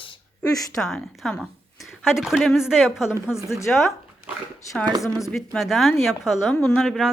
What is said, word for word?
üç tane. Tamam. Hadi kulemizi de yapalım hızlıca. Şarjımız bitmeden yapalım. Bunları biraz